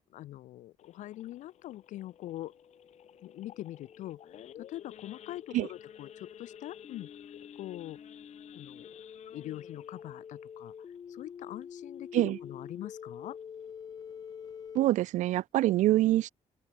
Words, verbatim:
あの、お入りになった保険をこう、見てみると、例えば細かいとええ。ころでこうちょっとした、うん、こう、あの、医療費のカバーだとか、そういった安心できるええ。ものありますか？そうですね、やっぱり入院し